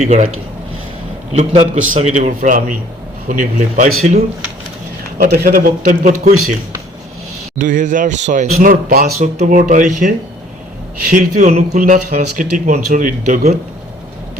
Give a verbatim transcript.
গৰাকী লোকনাথ গোস্বামীদেৱৰ পৰা আমি শুনিবলৈ পাইছিলোঁ আৰু তেখেতে বক্তব্যত কৈছিল দুহেজাৰ ছয় চনৰ পাঁচ অক্টোবৰ তাৰিখে শিল্পী অনুকূলনাথ সাংস্কৃতিক মঞ্চৰ উদ্যোগত